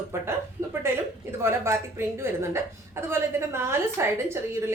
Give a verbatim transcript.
ദുപ്പട്ട ദുപ്പട്ടയിലും ഇതുപോലെ ബാത്തി പ്രിന്റ് വരുന്നുണ്ട്. അതുപോലെ ഇതിന്റെ നാല് സൈഡും ചെറിയൊരു